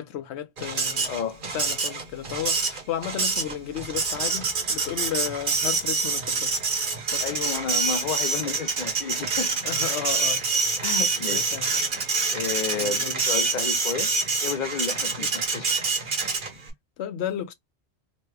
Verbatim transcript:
وحاجات اه سهله خالص كده. فهو هو عامه اسمه بالانجليزي بس عادي، بتقول هارت ريت مونيتور بس. ايوه انا ما هو هيبان من اسمه اكيد. اه اه ماشي. ايه سؤال سهل شويه، ايه الغاز اللي احنا بنتنفسه؟ طيب ده